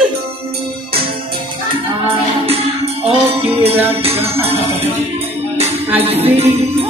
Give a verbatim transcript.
Ah, okay lang. I see.